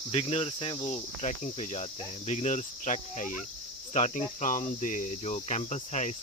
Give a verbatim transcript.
Beginners हैं वो trekking पे जाते हैं। बिगनर्स ट्रैक है ये, स्टार्टिंग फ्रॉम द जो कैंपस है इस